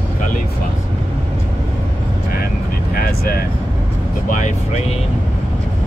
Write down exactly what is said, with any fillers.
Khalifa, and it has a Dubai frame